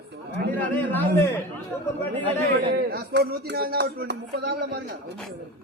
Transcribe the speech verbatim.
முப்பதாம் பாருங்க.